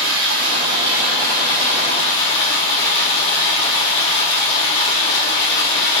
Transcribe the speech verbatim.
(no speech)